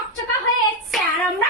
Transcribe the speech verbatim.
চকচকা হয়ে এসেছে আর আমরা